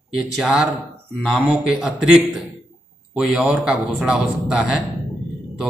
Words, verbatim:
ये चार नामों के अतिरिक्त कोई और का घोषणा हो सकता है। तो